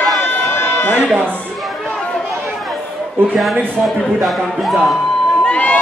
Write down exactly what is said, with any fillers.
Now you dance. Okay, I need four people that can beat her.